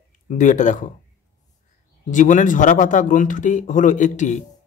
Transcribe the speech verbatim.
দুইটা দেখো, জীবনের ঝরা পাতা গ্রন্থটি হলো একটি